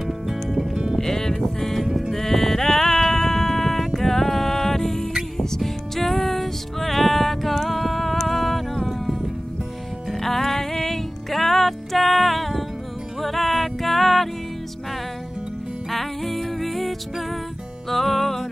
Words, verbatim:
Everything that I got is just what I got on. And I ain't got a dime, but what I got is mine. I ain't rich, but Lord,